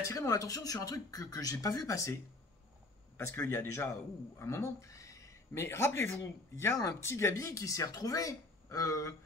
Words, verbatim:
attiré mon attention sur un truc que, que j'ai pas vu passer, parce qu'il y a déjà ouh, un moment. Mais rappelez-vous, il y a un petit Gabi qui s'est retrouvé euh,